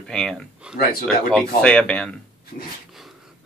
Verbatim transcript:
Japan. Right, so They're that would be called Seiban.